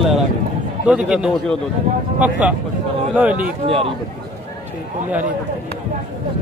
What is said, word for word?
दुध कितना? दो किलो दुध पक्का। लो लीक लियारी ठीक है, लियारी